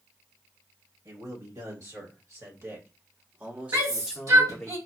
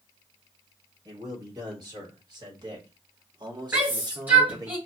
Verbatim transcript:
"It will be done, sir," said Dick, almost in the tone of a